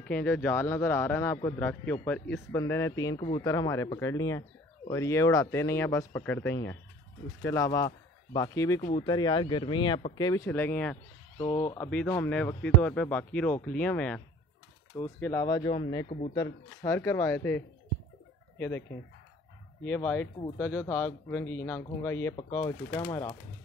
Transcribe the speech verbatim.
देखें जो जाल नज़र आ रहा है ना आपको दरख्त के ऊपर, इस बंदे ने तीन कबूतर हमारे पकड़ लिए हैं और ये उड़ाते नहीं हैं, बस पकड़ते ही हैं। उसके अलावा बाकी भी कबूतर यार गर्मी है पक्के भी चले गए हैं, तो अभी तो हमने वक्ती तौर पे बाकी रोक लिए हुए हैं। तो उसके अलावा जो हमने कबूतर सर करवाए थे, ये देखें ये वाइट कबूतर जो था रंगीन आँखों का, ये पक्का हो चुका है हमारा।